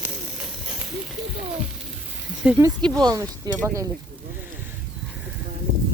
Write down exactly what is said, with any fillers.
Mis gibi olmuş diyor bak Elif.